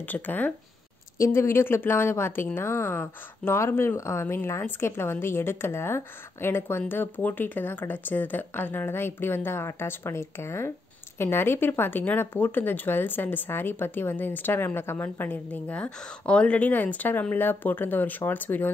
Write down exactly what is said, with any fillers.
இருக்கேன். இந்த வீடியோ கிளிப்லாம் வந்து பார்த்திங்கன்னா நார்மல் ஐ மீன் லேண்ட்ஸ்கேப்பில் வந்து எடுக்கலை, எனக்கு வந்து போர்ட்ரேட்டில் தான் கிடச்சிது. அதனால தான் இப்படி வந்து அட்டாச் பண்ணியிருக்கேன். நிறைய பேர் பார்த்திங்கன்னா நான் போட்டு இந்த ஜுவல்ஸ் அண்ட் சாரீ பற்றி வந்து இன்ஸ்டாகிராமில் கமெண்ட் பண்ணியிருந்தீங்க. ஆல்ரெடி நான் இன்ஸ்டாகிராமில் போட்டிருந்த ஒரு ஷார்ட்ஸ் வீடியோ